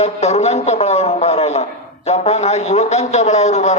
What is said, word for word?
तरुणांच्या बळावर उभा राहिला, जपान हा युवकांच्या बळावर उभा